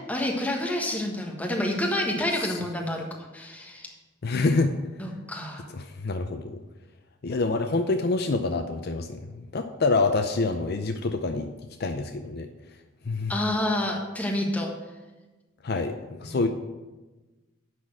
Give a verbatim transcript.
あれいくらぐらいするんだろうか。でも行く前に体力の問題もあるか。そっか。なるほど。いやでもあれ本当に楽しいのかなと思っちゃいますね。だったら私、あの、エジプトとかに行きたいんですけどね。ああ、ピラミッド。はい。そういう、